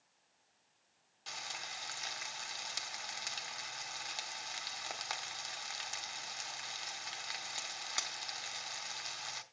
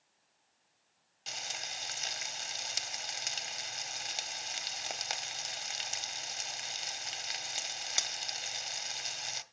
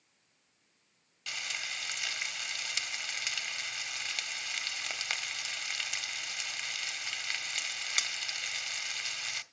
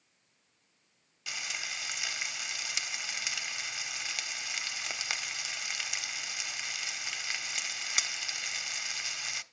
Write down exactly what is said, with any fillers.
(no speech)